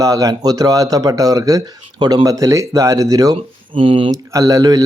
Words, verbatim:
ആകാൻ ഉത്തരവാദിത്തപ്പെട്ടവർക്ക് കുടുംബത്തിൽ ദാരിദ്ര്യവും അല്ലലും